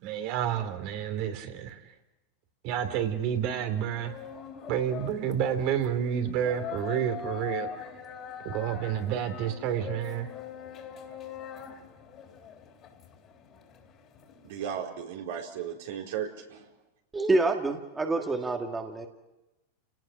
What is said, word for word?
Man, y'all, man, listen. Y'all taking me back, bruh. Bring, bring back memories, bruh. For real, for real. Go up in the Baptist church, man. Do y'all, do anybody still attend church? Yeah, I do. I go to a non-denominational.